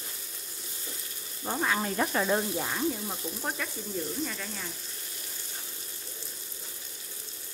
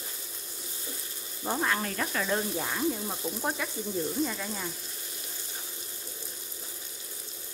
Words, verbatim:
Món ăn này rất là đơn giản nhưng mà cũng có chất dinh dưỡng nha cả nhà.